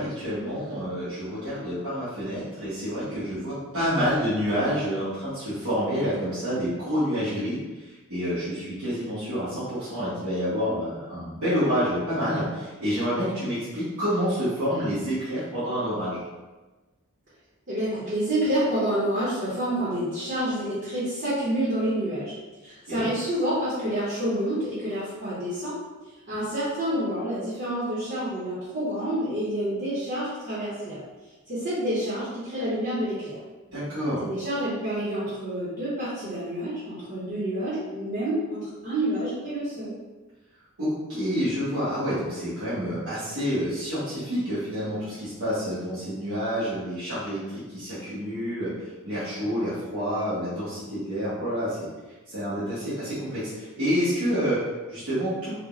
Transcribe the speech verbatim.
Actuellement, heu, je regarde par ma fenêtre et c'est vrai que je vois pas mal de nuages, heu, en train de se former là comme ça, des gros nuages gris et heu, je suis quasiment sûr à cent pour cent là qu'il va y avoir, heu, un bel orage, pas mal et j'aimerais bien que tu m'expliques comment se forment les éclairs pendant un orage? Eh bien, écoute, les éclairs pendant un orage se forment quand des charges électriques s'accumulent dans les nuages. Ça OK. arrive souvent parce que l'air chaud monte et que l'air froid descend. À un certain moment, la différence de charge devient trop grande et il y a une décharge qui traverse l'air. C'est cette décharge qui crée la lumière de l'éclair. Cette D'accord. décharge, elle peut arriver entre deux parties d'un nuage, entre deux nuages ou même entre un nuage et le sol. OK, je vois. Ah ouais, donc c'est quand même, heu, assez, heu, scientifique, heu, finalement tout ce qui se passe, heu, dans ces nuages, les charges électriques qui s'accumulent, l'air chaud, l'air froid, heu, la densité de l'air. Oh là là, c'est ça a l'air d'être assez assez complexe et est-ce que, heu, justement tout